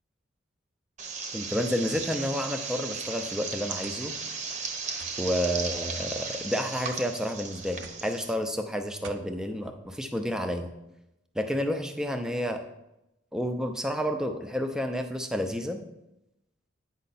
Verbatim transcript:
كنت بنزل ميزتها ان هو عمل حر، بشتغل في الوقت اللي انا عايزه، وده احلى حاجه فيها بصراحه بالنسبه لي. عايز اشتغل الصبح، عايز اشتغل بالليل، ما- مفيش مدير عليا. لكن الوحش فيها ان هي، وبصراحه برضو الحلو فيها ان هي فلوسها لذيذه.